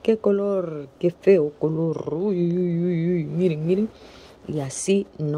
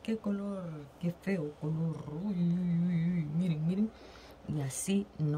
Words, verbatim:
qué color, qué feo color. Uy, uy, uy, uy. Miren, miren. Y así no